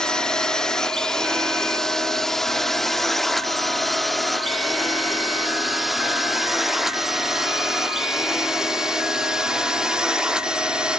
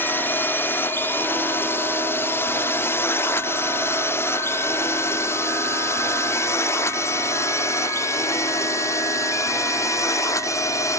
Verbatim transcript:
(no speech)